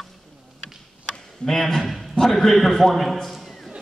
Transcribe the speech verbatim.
Man, what a great performance.